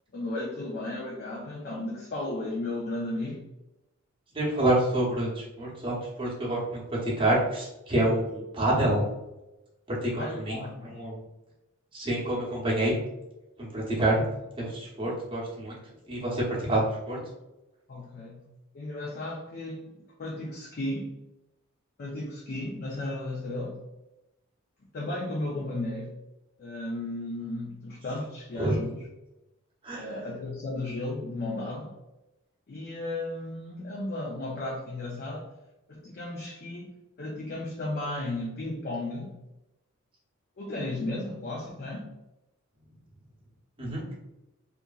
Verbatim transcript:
Oi, tudo bem? Obrigado. Então, de que se fala hoje, meu grande amigo? Podemos falar sobre desportos. Há um desporto que eu gosto muito de praticar, que é o, o pádel. Pratico no Ai, domingo, bem, bem. com, sim, com o meu companheiro, para praticar esse desporto. Gosto muito. E você pratica algum desporto? Ok. É engraçado que, que pratico ski, pratico ski na Serra das Estrelas, também com o meu companheiro. Hum, gostamos de esquiar juntos, eh, atravessando o gelo de mão dada. E hum, é uma, uma prática engraçada. Praticamos ski, praticamos também ping-pong, o ténis de mesa, clássico, não é? Uhum.